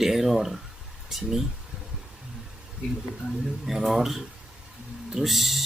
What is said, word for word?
di error sini error terus